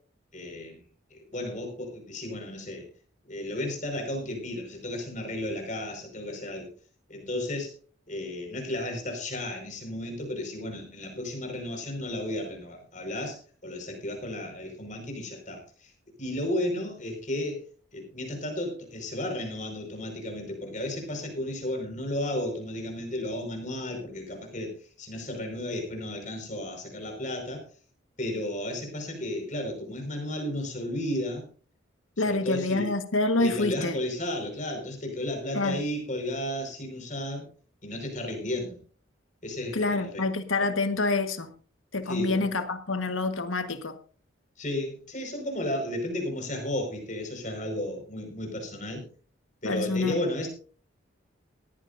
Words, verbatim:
Eh, eh, bueno, vos, vos decís, bueno, no sé, eh, lo voy a necesitar acá un tiempito, no sé, tengo que hacer un arreglo de la casa, tengo que hacer algo. Entonces, eh, no es que la vas a necesitar ya en ese momento, pero decís, bueno, en la próxima renovación no la voy a renovar. Hablás o lo desactivás con la, el home banking y ya está. Y lo bueno es que, eh, mientras tanto, eh, se va renovando automáticamente, porque a veces pasa que uno dice, bueno, no lo hago automáticamente, lo hago manual, porque capaz que si no se renueva y después no alcanzo a sacar la plata. Pero a veces pasa que, claro, como es manual, uno se olvida. Claro, te olvidas de hacerlo y, y fuiste. Actualizarlo, claro. Entonces te quedó la plata claro. ahí colgada sin usar y no te está rindiendo. Ese es claro, hay que estar atento a eso. Te conviene sí. capaz ponerlo automático. Sí, sí, son como la, depende cómo seas vos, viste, eso ya es algo muy, muy personal. Pero personal. Te diría, bueno, es,